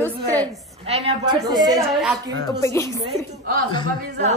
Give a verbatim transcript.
Os três. É minha parceira. Aqui eu peguei. Ó, só pra avisar.